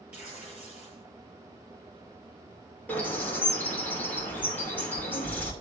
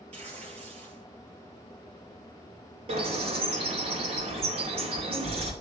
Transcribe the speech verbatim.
(no speech)